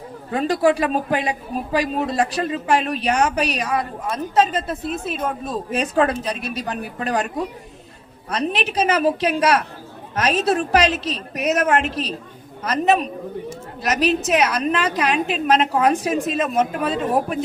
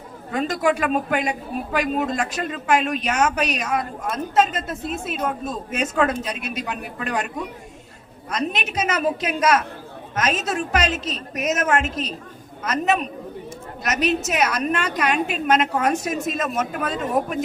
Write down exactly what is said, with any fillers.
రెండు కోట్ల ముప్పై ముప్పై మూడు లక్షల రూపాయలు యాభై ఆరు అంతర్గత సీసీ రోడ్లు వేసుకోవడం జరిగింది మనం ఇప్పటి వరకు. అన్నిటికన్నా ముఖ్యంగా ఐదు రూపాయలకి పేదవాడికి అన్నం లభించే అన్నా క్యాంటీన్ మన కాన్స్టిట్యున్సీలో మొట్టమొదటి ఓపెన్